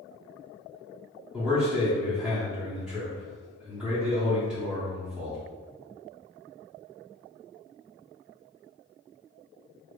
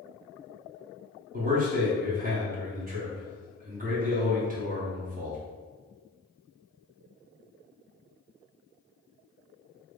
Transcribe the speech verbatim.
The worst day we've had during the trip, and greatly owing to our own fault.